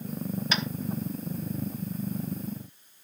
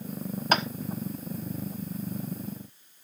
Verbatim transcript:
(no speech)